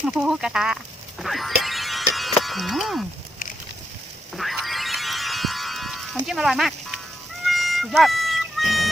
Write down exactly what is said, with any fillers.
โอ้กระทะน้ำจิ้มอร่อยมากสุดยอด